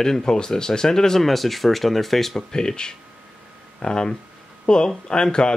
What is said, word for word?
I didn't post this. I sent it as a message first on their Facebook page. Um, hello, I'm Cog.